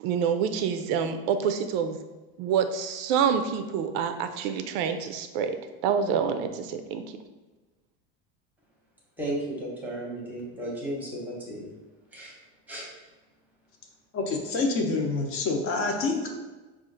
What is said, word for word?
you know, which is um, opposite of what some people are actually trying to spread. That was what I wanted to say. Thank you. Thank you, Doctor Aramide. Bro James, over to you. Okay, thank you very much. So I think